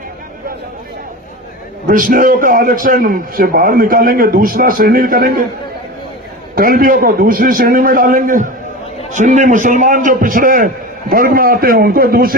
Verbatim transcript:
विष्णुओं का आरक्षण से बाहर निकालेंगे, दूसरा श्रेणी करेंगे, कर्मियों को दूसरी श्रेणी में डालेंगे, सुन्नी मुसलमान जो पिछड़े वर्ग में आते हैं उनको दूसरी